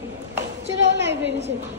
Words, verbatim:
चलो लाइब्रेरी चलो।